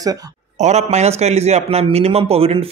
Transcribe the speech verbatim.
और आप माइनस कर लीजिए अपना मिनिमम प्रोविडेंट